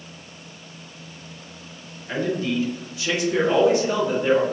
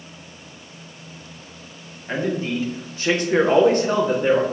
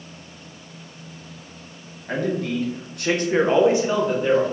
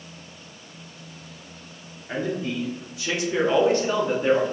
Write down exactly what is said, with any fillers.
And indeed, Shakespeare always held that there are